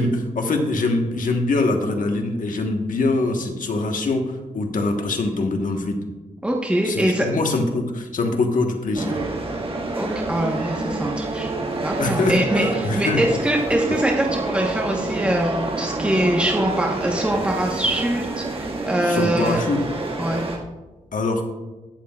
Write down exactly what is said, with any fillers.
En fait, j'aime, j'aime bien l'adrénaline et j'aime bien cette sensation où tu as l'impression de tomber dans le vide. Ok, Ça, et ça... pour moi, ça me, proc- ça me procure du plaisir. Ok, ah ouais, ça c'est un truc que je peux pas. Et, mais mais est-ce que, est-ce que ça veut dire que tu pourrais faire aussi euh, tout ce qui est chaud en, par- euh, saut en parachute Sur le euh, parachute. Ouais. Alors,